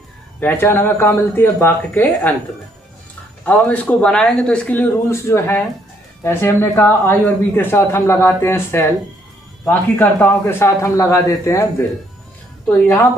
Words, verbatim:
पहचान हमें कहाँ मिलती है, वाक्य के अंत में। अब हम इसको बनाएंगे तो इसके लिए रूल्स जो हैं, ऐसे हमने कहा आई और बी के साथ हम लगाते हैं सेल, बाकी कर्ताओं के साथ हम लगा देते हैं विल। तो यहाँ